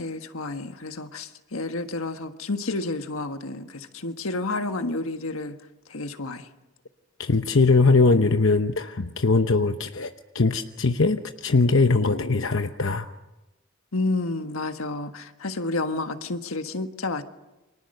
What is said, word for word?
제일 좋아해. 그래서 예를 들어서 김치를 제일 좋아하거든. 그래서 김치를 활용한 요리들을 되게 좋아해. 김치를 활용한 요리면 기본적으로 김, 김치찌개, 부침개 이런 거 되게 잘하겠다. 음, 맞아. 사실 우리 엄마가 김치를 진짜